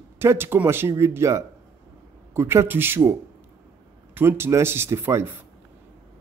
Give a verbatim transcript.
thirty ko machine we dia ko twa to show twenty-nine sixty-five